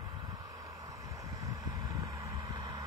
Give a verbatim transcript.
(no speech)